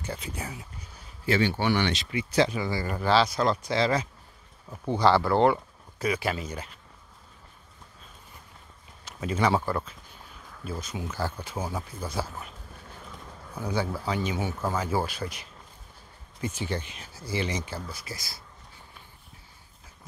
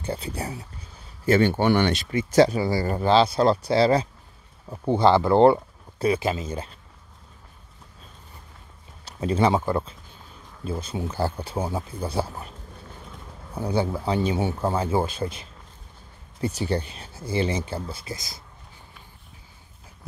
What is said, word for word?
Figyelni. Jövünk onnan egy spriccet, rászaladsz erre, a puhábról a kőkeményre. Mondjuk nem akarok gyors munkákat holnap igazából. Van ezekben annyi munka már gyors, hogy picikek élénkebb, az kész.